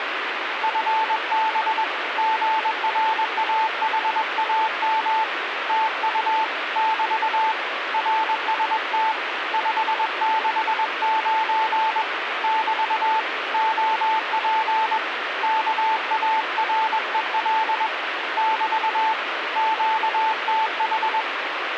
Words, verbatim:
(no speech)